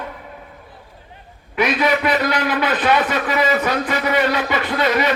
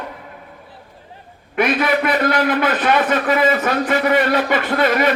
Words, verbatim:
BJP ಎಲ್ಲ ನಮ್ಮ ಶಾಸಕರು ಸಂಸದರು ಎಲ್ಲ ಪಕ್ಷದ ಹಿರಿಯ